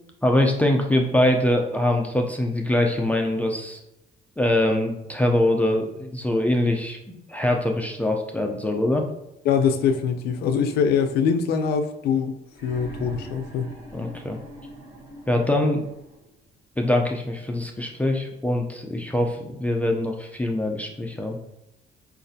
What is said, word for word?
Aber ich denke, wir beide haben trotzdem die gleiche Meinung, dass ähm, Terror oder so ähnlich härter bestraft werden soll, oder? Ja, das definitiv. Also ich wäre eher für lebenslange Haft, du für Todesstrafe. Okay. Ja, dann bedanke ich mich für das Gespräch und ich hoffe, wir werden noch viel mehr Gespräche haben.